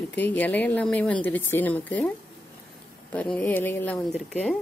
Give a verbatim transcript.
இருக்கு. இலையெல்லாமே வந்துருச்சு நமக்கு. பாருங்க, இலையெல்லாம் வந்திருக்கு.